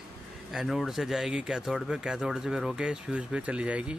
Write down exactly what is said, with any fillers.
Anode से जाएगी cathode पे, कैथोड से फिर होके इस फ्यूज पे चली जाएगी।